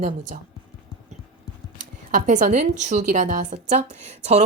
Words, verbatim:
나무죠. 앞에서는 죽이라 나왔었죠. 저런